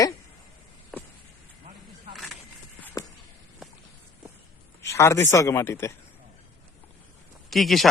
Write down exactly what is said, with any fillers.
সার দিছো আগে মাটিতে? কি কি সার?